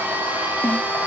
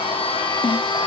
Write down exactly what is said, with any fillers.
(no speech)